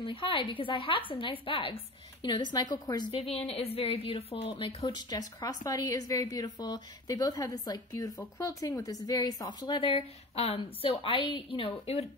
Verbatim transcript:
high because I have some nice bags. You know, this Michael Kors Vivian is very beautiful. My Coach Jess Crossbody is very beautiful. They both have this like beautiful quilting with this very soft leather. Um, so I, you know, it would